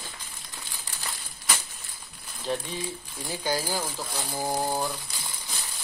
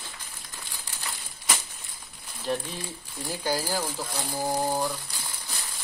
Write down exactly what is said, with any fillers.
Jadi ini kayaknya untuk umur